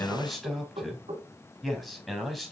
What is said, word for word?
And I stopped it. Yes, and I stopped